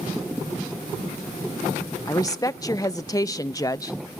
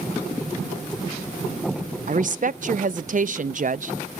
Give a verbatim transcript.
I respect your hesitation, Judge.